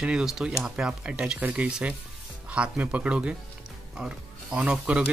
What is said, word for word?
नहीं दोस्तों, यहाँ पे आप अटैच करके इसे हाथ में पकड़ोगे और ऑन ऑफ करोगे